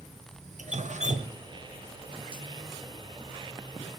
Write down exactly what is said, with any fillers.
(no speech)